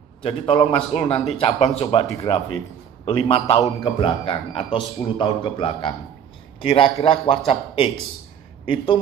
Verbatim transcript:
Jadi tolong Mas Ul nanti cabang coba di grafik lima tahun ke belakang atau sepuluh tahun ke belakang. Kira-kira kuarcap X itu